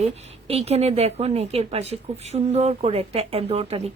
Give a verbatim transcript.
এইখানে দেখো নেকের পাশে খুব সুন্দর করে একটা এমব্রয়ডারি